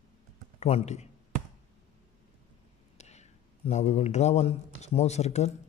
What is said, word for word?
twenty. Now we will draw one small circle